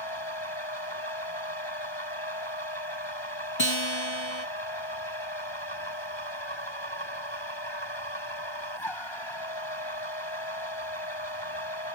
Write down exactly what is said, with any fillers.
(no speech)